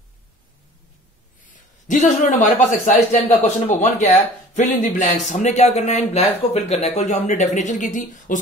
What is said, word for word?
जी तो स्टूडेंट, हमारे पास exercise ten का क्वेश्चन नंबर वन क्या है, फिल इन दी ब्लैंक्स। हमने क्या करना है, इन ब्लैंक्स को फिल करना है। कल जो हमने डेफिनेशन की थी